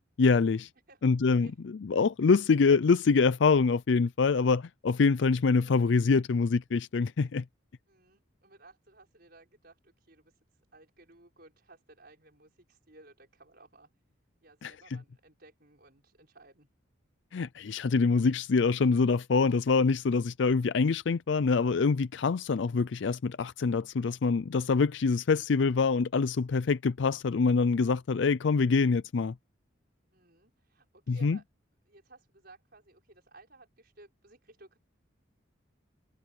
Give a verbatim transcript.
jährlich. Und, ähm, war auch lustige lustige Erfahrung auf jeden Fall, aber auf jeden Fall nicht meine favorisierte Musikrichtung. Mhm. Und mit achtzehn hast du dir dann gedacht: „Okay, du bist jetzt alt genug und hast deinen eigenen Musikstil und dann kann man auch mal, ja, selber dann entdecken und entscheiden.“ Ich hatte den Musikstil auch schon so davor und das war auch nicht so, dass ich da irgendwie eingeschränkt war, ne? Aber irgendwie kam's dann auch wirklich erst mit achtzehn dazu, dass man dass da wirklich dieses Festival war und alles so perfekt gepasst hat und man dann gesagt hat: „Ey, komm, wir gehen jetzt mal.“ Mhm. Okay, Mhm. aber jetzt hast du gesagt quasi, okay, das Alter hat gestimmt, Musikrichtung